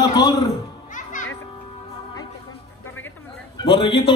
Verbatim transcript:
Por Borreguito